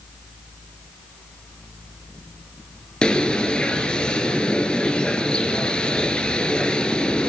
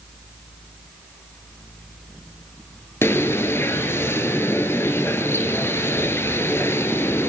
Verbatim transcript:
(no speech)